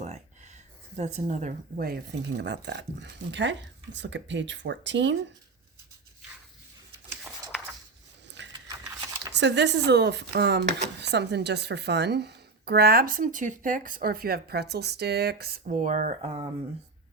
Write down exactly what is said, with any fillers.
play. So that's another way of thinking about that. Okay, let's look at page fourteen. So this is a little um, something just for fun. Grab some toothpicks, or if you have pretzel sticks or um,